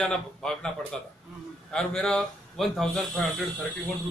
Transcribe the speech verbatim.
भागना पड़ता था और मेरा one thousand five hundred thirty one